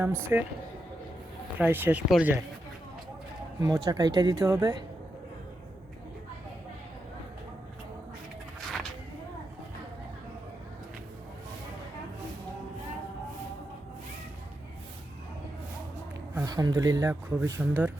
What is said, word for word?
নামছে প্রায় শেষ পর্যায়ে, মোচা কাইটা দিতে হবে। আলহামদুলিল্লাহ খুবই সুন্দর।